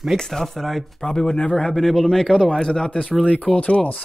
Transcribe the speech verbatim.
make stuff that I probably would never have been able to make otherwise without this really cool tool.